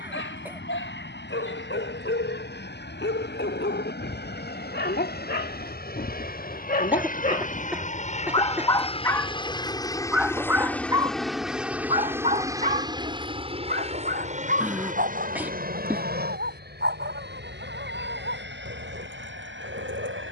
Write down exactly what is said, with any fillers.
(no speech)